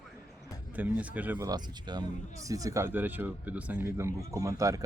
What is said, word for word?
Ти мені скажи, будь ласка, там всі цікаві, до речі, під останнім відео був коментар.